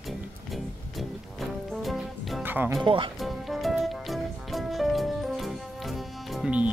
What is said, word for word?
糖化米。